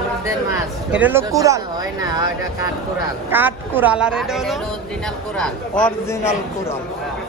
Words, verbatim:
এটা হলো কুড়াল, কাঠ কুড়াল, আর এটা হলো অরিজিনাল কুড়াল।